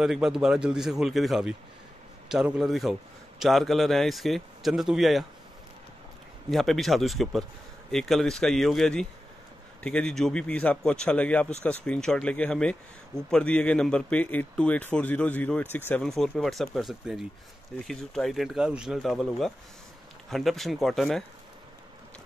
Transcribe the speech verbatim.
एक बार दोबारा जल्दी से खोल के दिखा भी, चारों कलर दिखाओ। चार कलर हैं इसके। चंद्र तू भी आया, यहाँ पे बिछा दो इसके ऊपर। एक कलर इसका ये हो गया जी, ठीक है जी। जो भी पीस आपको अच्छा लगे आप उसका स्क्रीनशॉट लेके हमें ऊपर दिए गए नंबर पे eight to eight four zero zero eight six seven four पे व्हाट्सअप कर सकते हैं जी। देखिए जो ट्राइडेंट का ओरिजिनल टॉवल होगा, हंड्रेड परसेंट कॉटन है।